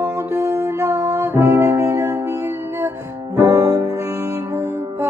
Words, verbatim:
Au-delà, ville, ville, ville, mon prix, mon